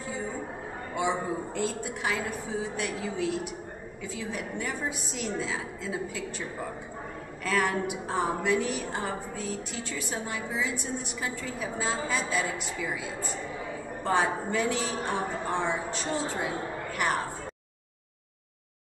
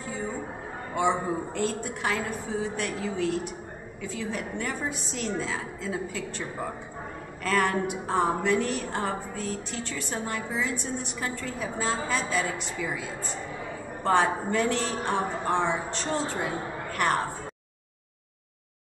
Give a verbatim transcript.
you or who ate the kind of food that you eat, if you had never seen that in a picture book. And uh, many of the teachers and librarians in this country have not had that experience, but many of our children have.